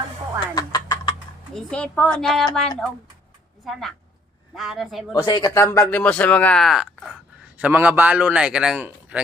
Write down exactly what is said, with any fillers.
Kuan. Isipo na naman og sana. Nara sa O sa ikatambag nimo sa mga sa mga balo na kanang